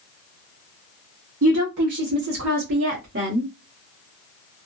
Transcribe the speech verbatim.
You don't think she's Missus Crosby yet, then?